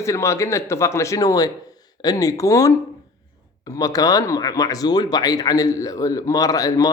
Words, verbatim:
مثل ما قلنا اتفقنا شنو هو؟ انه يكون بمكان معزول بعيد عن المارة